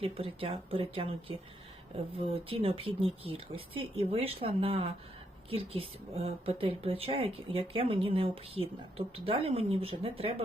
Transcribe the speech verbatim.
перетягнуті в тій необхідній кількості і вийшла на кількість петель плеча, яке мені необхідно. Тобто далі мені вже не треба